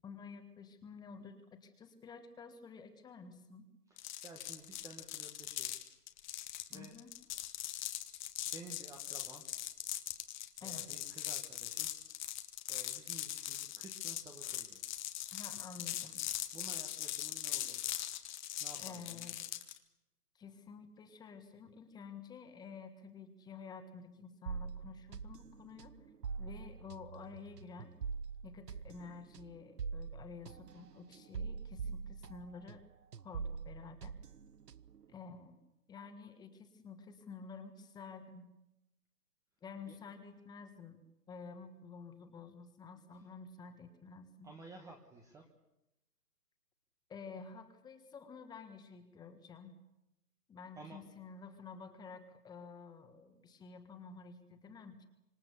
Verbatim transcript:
Ona yaklaşımım ne olur? Açıkçası birazcık daha soruyu açar mısın? Ya şimdi bir tane flörtleşiyoruz. Hı Ve hı. benim bir akrabam, e, Evet. bir kız arkadaşım e, bizim ilişkimizi kısmen sabote ediyor. Ha, anladım. Buna yaklaşımın ne olur? Ne yaparsın? Ee, Kesinlikle şöyle söyleyeyim. İlk önce e, tabii ki hayatımdaki insanla konuşurdum bu konuyu ve o araya giren negatif enerjiyi böyle araya sokan o kişiyi kesinlikle sınırları koyduk beraber. Ee, Yani e, kesinlikle sınırlarımı çizerdim. Yani E, müsaade etmezdim. E, mutluluğumuzu bozmasına asla buna müsaade etmezdim. Ama ya haklıysa? E, haklıysa onu ben yaşayıp göreceğim. Ben Ama kimsenin lafına bakarak e, bir şey yapamam, hareket edemem ki.